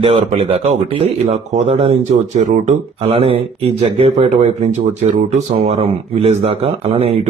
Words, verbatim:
దేవరపల్లి దాకా ఒకటి. ఇలా కోదాడ నుంచి వచ్చే రూటు, అలానే ఈ జగ్గయ్యపేట వైపు నుంచి వచ్చే రూటు సోమవారం విలేజ్ దాకా, అలానే ఇటు